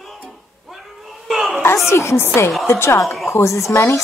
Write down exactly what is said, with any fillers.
As you can see, the jug causes many